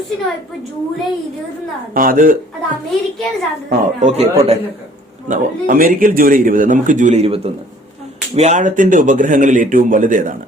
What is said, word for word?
July ഇരുപത്. അത് okay പോട്ടെ. അമേരിക്കയിൽ ജൂലൈ ഇരുപത്, നമുക്ക് ജൂലൈ ഇരുപത്തി ഒന്ന്. വ്യാഴത്തിന്റെ ഉപഗ്രഹങ്ങളിൽ ഏറ്റവും വലുത് ഏതാണ്?